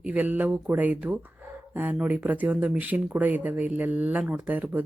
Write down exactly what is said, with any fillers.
ಇವೆಲ್ಲವೂ ಕೂಡ ಇದ್ವು ನೋಡಿ. ಪ್ರತಿಯೊಂದು ಮಿಷಿನ್ ಕೂಡ ಇದ್ದಾವೆ, ಇಲ್ಲೆಲ್ಲ ನೋಡ್ತಾ ಇರ್ಬೋದು.